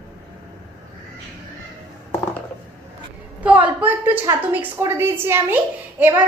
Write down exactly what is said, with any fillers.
তো অল্প একটু ছাতু মিক্স করে দিয়েছি আমি। এবার